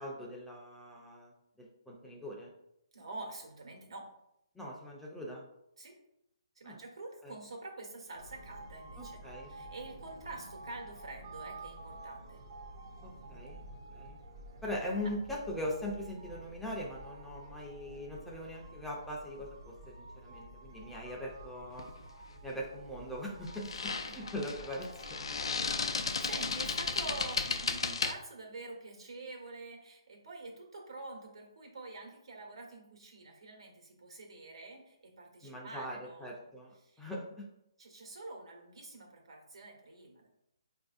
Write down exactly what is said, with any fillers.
Caldo della del contenitore? No, assolutamente no. No, si mangia cruda? Sì, si mangia cruda con Okay. sopra questa salsa calda invece. Okay. E il contrasto caldo-freddo è che è importante. Okay, okay. Vabbè, è un piatto che ho sempre sentito nominare, ma non ho mai non sapevo neanche che a base di cosa fosse sinceramente, quindi mi hai aperto mi hai aperto un mondo con la preparazione. Senti, è stato un pranzo davvero piacevole e poi è tutto pronto, per cui poi anche chi ha lavorato in cucina finalmente si può sedere e partecipare, Mangiare, no? certo. C c'è solo una lunghissima preparazione prima.